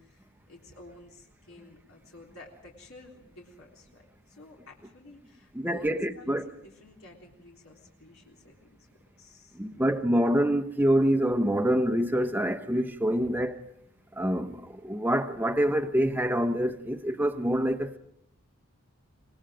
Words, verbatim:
its own skin. Uh, so that texture differs, right? So actually, Yeah, get birds it, but belongs in different categories of species, I think. So it's but modern theories or modern research are actually showing that um, what whatever they had on their skins, it was more like a